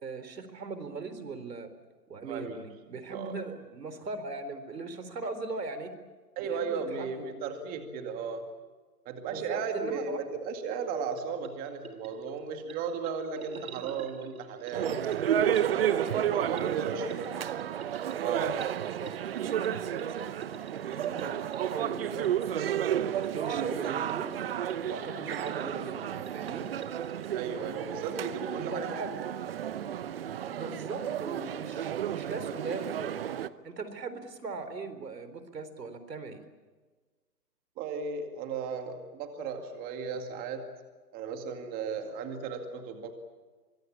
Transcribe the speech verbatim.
آه، الشيخ محمد الغليظ ولا وامير؟ وأمير بتحب اه. المسخره يعني، اللي مش مسخره قصدي اللي هو يعني ايه، ايوه بيعملوا ايوه، ب- تحكم. بترفيه كده اه. ما تبقاش بالظبط، قاعد انما م- ما هو تبقاش قاعد على اعصابك يعني في الموضوع، ومش بيقعدوا بقى يقول لك انت حرام وانت حلال، لا. Yeah, it is, it is. It's funny one. مش مش اه. Oh, fuck you too. ايوه ايوه، بالذات بيجيبوا كل حاجه في التليفون. بالظبط، ومش بيعملوا مش ناس قدام. انت بتحب تسمع ايه و- بودكاست ولا بتعمل ايه؟ والله انا بقرا شويه ساعات. انا مثلا آه، عندي ثلاث كتب بقرا.